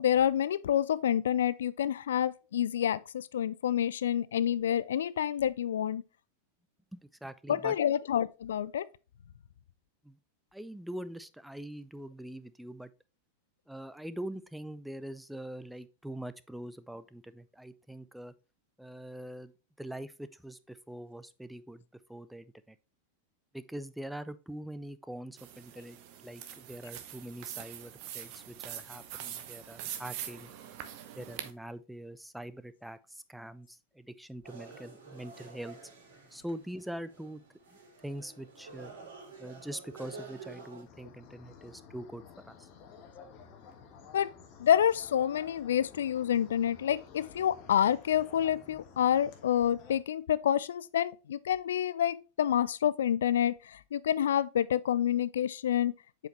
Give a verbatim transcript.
There are many pros of internet. You can have easy access to information anywhere, anytime that you want. Exactly, What are but your thoughts about it? I do understand, I do agree with you, but uh, I don't think there is uh, like too much pros about internet. I think uh, uh, the life which was before was very good before the internet, because there are too many cons of internet. Like there are too many cyber threats which are happening, there are hacking, there are malware, cyber attacks, scams, addiction to mental mental health. So these are two th- things which uh, uh, just because of which I don't think internet is too good for us. But there are so many ways to use internet. Like if you are careful, if you are uh, taking precautions, then you can be like the master of internet. You can have better communication. You